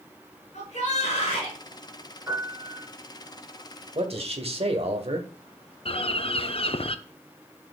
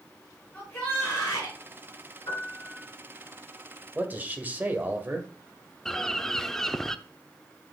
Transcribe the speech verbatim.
Oh, God! What does she say, Oliver?